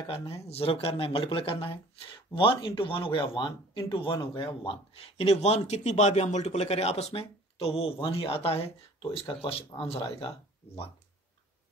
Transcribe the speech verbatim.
करना है, ज़रब करना है, मल्टीप्लाई करना है। वन इंटू वन हो गया वन, इंटू वन हो गया वन, यानी वन कितनी बार भी हम मल्टीप्लाई करें आपस में तो वो वन ही आता है, तो इसका क्वेश्चन आंसर आएगा वन।